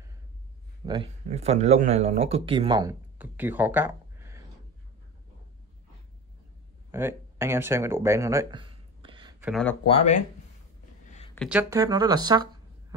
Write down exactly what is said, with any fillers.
Đây, cái phần lông này là nó cực kỳ mỏng, cực kỳ khó cạo. Đấy, anh em xem cái độ bén của nó đấy. Phải nói là quá bén. Cái chất thép nó rất là sắc.